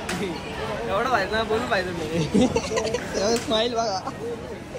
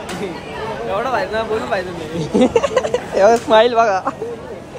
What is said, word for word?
एवढं पाहिजे ना बोलून पाहिजे नाही. स्माईल बघा.